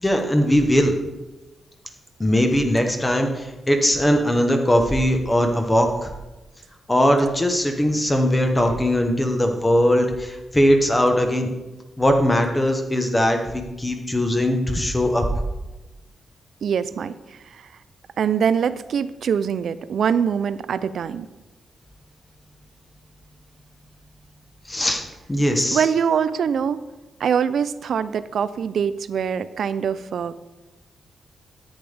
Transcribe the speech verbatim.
Yeah, and we will. Maybe next time it's an another coffee or a walk or just sitting somewhere talking until the world fades out again. What matters is that we keep choosing to show up. Yes, Mike. And then let's keep choosing it, one moment at a time. Well, Yes. you also know, I always thought that coffee dates were kind of uh,